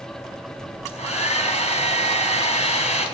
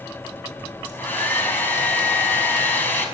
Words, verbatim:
(no speech)